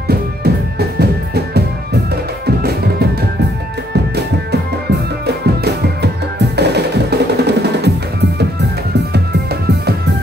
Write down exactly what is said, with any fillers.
(no speech)